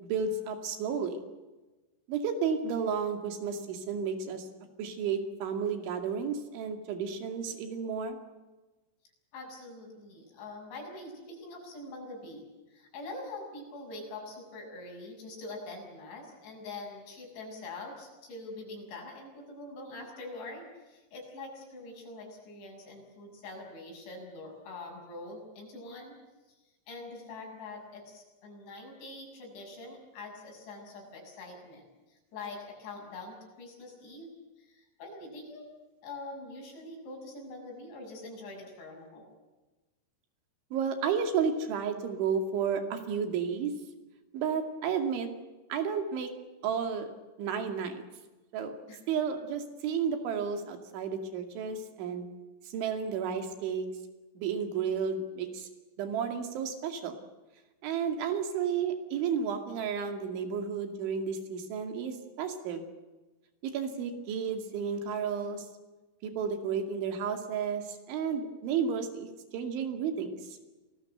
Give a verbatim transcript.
builds up slowly. Don't you think the long Christmas season makes us appreciate family gatherings and traditions even more? Absolutely. Um, by the way, speaking of Simbang Gabi, I love how people wake up super early just to attend mass and then treat themselves to bibingka and puto bumbong afterward. It's like spiritual experience and food celebration lo- um, rolled into one. And the fact that it's a nine day tradition adds a sense of excitement, like a countdown to Christmas Eve. By the way, do you um, usually go to Simbang Gabi or just enjoyed it from home? Well, I usually try to go for a few days, but I admit I don't make all nine nights. So, still, just seeing the paroles outside the churches and smelling the rice cakes being grilled makes the morning so special. And honestly, even walking around the neighborhood during this season is festive. You can see kids singing carols, people decorating their houses, and neighbors exchanging greetings.